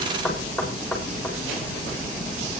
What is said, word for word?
(no speech)